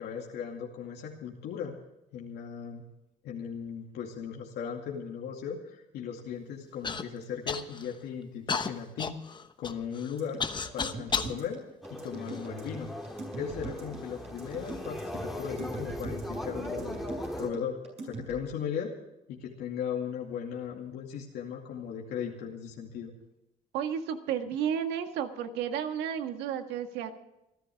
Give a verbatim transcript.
que vayas creando como esa cultura en la, en el, pues en el restaurante, en el negocio, y los clientes como que se acerquen y ya te identifiquen a ti como un lugar para tanto comer y tomar un buen vino. Eso será como que la primera parte para identificar al proveedor. O sea, que tenga un sommelier y que tenga una buena, un buen sistema como de crédito en ese sentido. Oye, súper bien eso, porque era una de mis dudas. Yo decía,